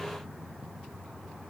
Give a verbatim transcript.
(no speech)